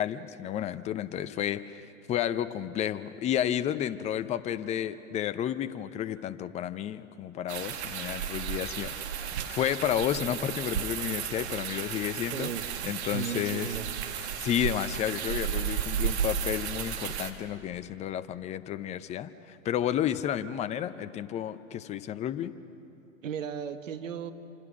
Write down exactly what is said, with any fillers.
Cali, sino en Buenaventura, entonces fue, fue algo complejo. Y ahí es donde entró el papel de, de rugby, como creo que tanto para mí como para vos, el rugby ha sido. Fue para vos una parte importante de la universidad y para mí lo sigue siendo. Entonces, sí, demasiado. Yo creo que el rugby cumple un papel muy importante en lo que viene siendo la familia dentro de la universidad. Pero vos lo viste de la misma manera, el tiempo que estuviste en rugby. Mira, que yo